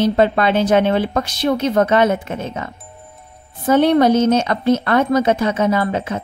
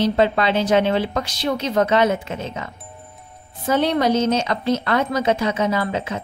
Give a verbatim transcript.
इन पर पाड़े जाने वाले पक्षियों की वकालत करेगा। सलीम अली ने अपनी आत्मकथा का नाम रखा